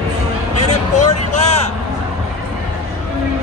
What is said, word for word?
forty left.